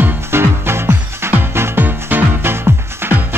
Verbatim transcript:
(no speech)